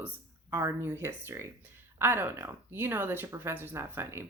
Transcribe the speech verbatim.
our new history. I don't know. You know that your professor's not funny.